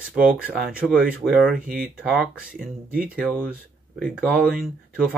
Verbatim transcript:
spokes on Triple H, where he talks in details regarding to a